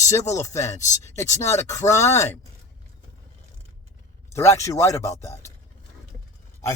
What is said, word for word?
civil offense. It's not a crime. They're actually right about that.